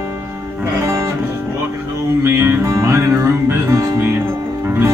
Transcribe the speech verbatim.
Just walking into a man, minding their own business, man.